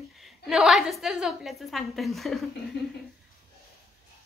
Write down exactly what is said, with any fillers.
नऊ वाजता तर झोपल्याचं सांगतात.